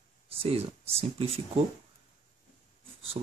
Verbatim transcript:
seis, ó, simplificou.